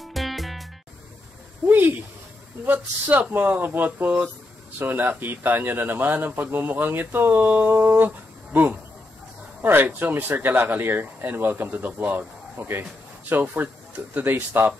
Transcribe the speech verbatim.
Uy! What's up mga kabotbot? So nakita nyo na naman ang pagmumukhang ito. Boom! Alright, so Mister Kalakal here and welcome to the vlog. Okay, so for today's topic